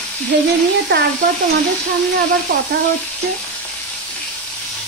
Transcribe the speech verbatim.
ভেজে নিয়ে তারপর তোমাদের সামনে আবার কথা হচ্ছে।